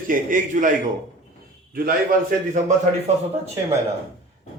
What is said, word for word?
एक जुलाई को, जुलाई वन से दिसंबर थर्टी फर्स्ट होता है छह महीना,